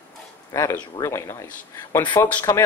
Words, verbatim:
That is really nice. When folks come in,